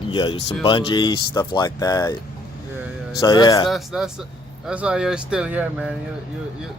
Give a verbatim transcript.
yeah, some you bungee know, stuff like that. Yeah, yeah. yeah. So that's, yeah, that's that's that's why you're still here, man. You you you